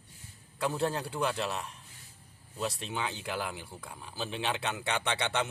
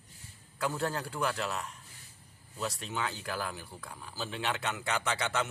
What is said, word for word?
Kemudian yang kedua adalah wastima'i kalamil hukama, mendengarkan kata-kata